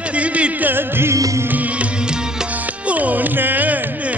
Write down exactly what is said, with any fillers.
விட்டது ஓ